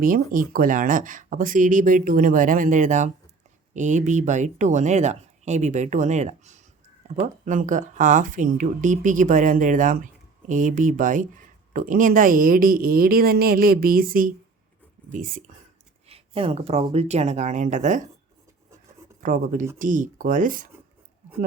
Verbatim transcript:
ബിയും ഈക്വൽ ആണ്. അപ്പോൾ സി ഡി ബൈ ടുവിന് പകരം എന്തെഴുതാം? എ ബി ബൈ ടു എന്ന് എഴുതാം. എ ബി ബൈ ടു എന്ന് എഴുതാം. അപ്പോൾ നമുക്ക് ഹാഫ് ഇൻറ്റു ഡി പിക്ക് പകരം എന്തെഴുതാം? A B by two. ഇനി എന്താ എ ഡി? എ ഡി തന്നെയല്ലേ ബി സി? B C. നമുക്ക് പ്രോബബിലിറ്റിയാണ് കാണേണ്ടത്. Probability equals